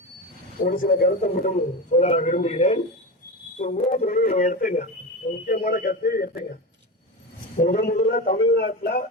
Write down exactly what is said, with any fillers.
ஒரு சில கருத்தை மட்டும் சொல்ல விரும்புகிறேன். உணவுத்துறையை எடுத்துங்க, முக்கியமான கருத்து எடுத்துங்க. முத முதல்ல தமிழ்நாட்டில்